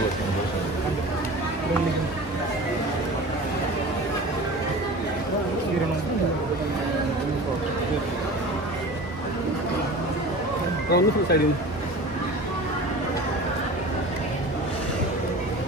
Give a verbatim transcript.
Kau lu selesai ini.